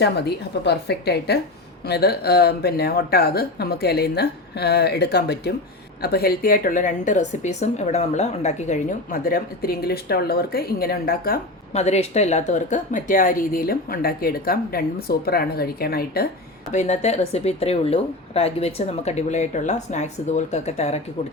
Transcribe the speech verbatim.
മതി. അപ്പോൾ പെർഫെക്റ്റായിട്ട് ഇത് പിന്നെ ഒട്ടാതെ നമുക്ക് ഇലയിൽ നിന്ന് എടുക്കാൻ പറ്റും. അപ്പോൾ ഹെൽത്തി ആയിട്ടുള്ള രണ്ട് റെസിപ്പീസും ഇവിടെ നമ്മൾ ഉണ്ടാക്കി കഴിഞ്ഞു. മധുരം ഇത്തിരിയെങ്കിലും ഇഷ്ടമുള്ളവർക്ക് ഇങ്ങനെ ഉണ്ടാക്കാം, മധുരം ഇഷ്ടമില്ലാത്തവർക്ക് മറ്റേ ആ രീതിയിലും ഉണ്ടാക്കിയെടുക്കാം. രണ്ടും സൂപ്പറാണ് കഴിക്കാനായിട്ട്. അപ്പോൾ ഇന്നത്തെ റെസിപ്പി ഇത്രയേ ഉള്ളൂ. റാഗി വെച്ച് നമുക്ക് അടിപൊളിയായിട്ടുള്ള സ്നാക്സ് ഇതുപോലൊക്കെ തയ്യാറാക്കി കൊടുത്തു